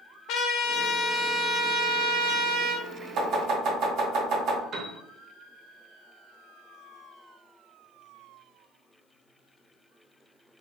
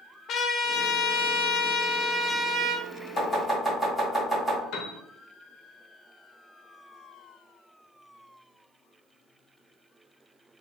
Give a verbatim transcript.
(no speech)